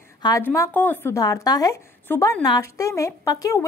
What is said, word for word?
हाजमा को सुधारता है। सुबह नाश्ते में पके हुए